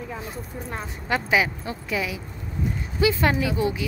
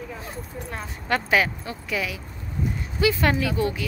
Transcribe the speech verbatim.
Vabbè, ok. Qui fanno i cookie.